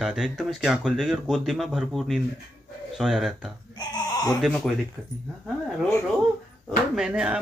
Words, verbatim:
हटा दिया एकदम, इसकी आँख खोल देगी और गोदी में भरपूर नींद सोया रहता, गोदी में कोई दिक्कत नहीं। हाँ रो रो और मैंने